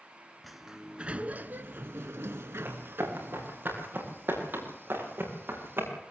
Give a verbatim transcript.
(no speech)